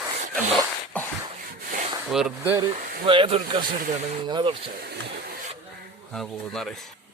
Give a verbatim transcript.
എന്നോ വെറുതെ ഒരു വേദന എടുത്താണ് ഇങ്ങനെ തുടച്ചത് അങ്ങനെ പോകുന്നറിയാം.